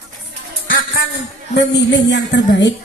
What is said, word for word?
akan memilih yang terbaik